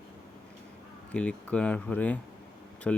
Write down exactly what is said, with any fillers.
click করার পরে চলে